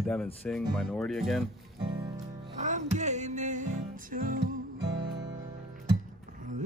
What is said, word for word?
Them and sing Minority again. I'm getting into